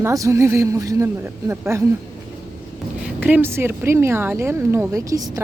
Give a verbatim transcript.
Назву не вимовлю, напевно. Крем-сир преміалі, новий якийсь.